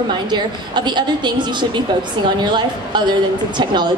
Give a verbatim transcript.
Reminder of the other things you should be focusing on in your life other than technology.